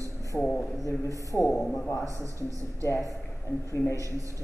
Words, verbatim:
for the reform of our systems of death and cremation certificates.